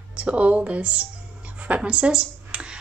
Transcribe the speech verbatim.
to all these fragrances.